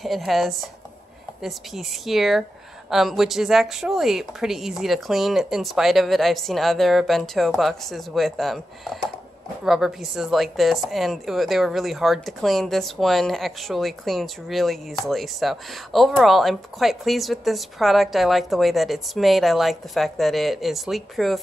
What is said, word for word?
it has this piece here, um, which is actually pretty easy to clean. In spite of it, I've seen other bento boxes with um, rubber pieces like this, and it, they were really hard to clean. This one actually cleans really easily. So overall, I'm quite pleased with this product. I like the way that it's made. I like the fact that it is leak proof.